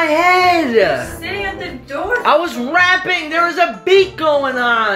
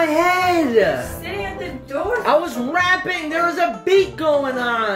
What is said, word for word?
My head! Stay at the door. I was rapping. There was a beat going on.